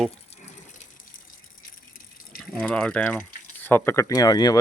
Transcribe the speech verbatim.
ਹੁਣ all time ਸੱਤ ਕੱਟੀਆਂ ਆ ਗਈਆਂ।